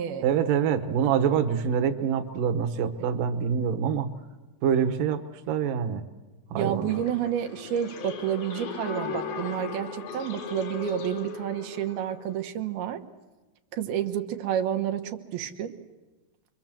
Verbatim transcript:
Evet, evet. Bunu acaba düşünerek mi yaptılar, nasıl yaptılar ben bilmiyorum ama böyle bir şey yapmışlar yani Ya bu hayvanlar. yine hani şey bakılabilecek hayvan, bak bunlar gerçekten bakılabiliyor. Benim bir tane iş yerinde arkadaşım var. Kız egzotik hayvanlara çok düşkün.